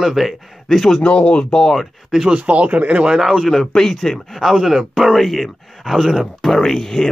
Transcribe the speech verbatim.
of it. This was no holds barred. This was Falcon anyway, and I was going to beat him. I was going to bury him. I was going to bury him.